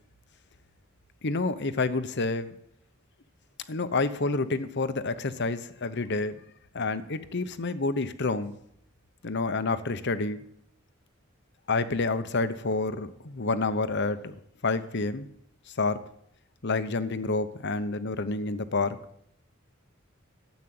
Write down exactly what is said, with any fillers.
You know, if I would say, you know, I follow routine for the exercise every day, and it keeps my body strong. You know, and after study, I play outside for one hour at five p m sharp, like jumping rope and you know running in the park.